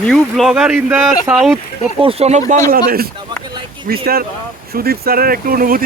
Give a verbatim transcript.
New blogger in the south portion of Bangladesh, Mister Sudeep sir, একটু অনুভূতি